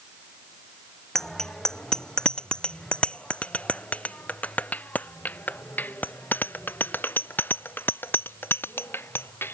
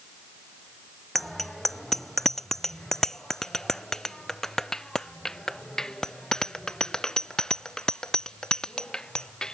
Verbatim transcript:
(no speech)